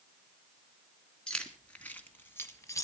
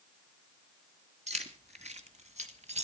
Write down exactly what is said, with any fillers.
(no speech)